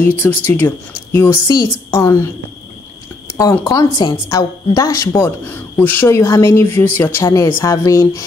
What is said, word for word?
YouTube Studio. You will see it on on content. Our dashboard will show you how many views your channel is having,